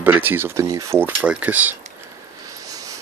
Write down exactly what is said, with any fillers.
abilities of the new Ford Focus.